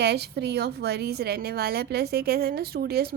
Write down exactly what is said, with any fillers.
Cash free of worries रहने वाला है। प्लस एक ऐसा ना स्टूडियोज